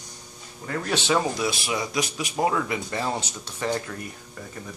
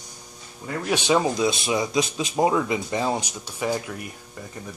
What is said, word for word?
When I reassembled this, uh, this this motor had been balanced at the factory back in the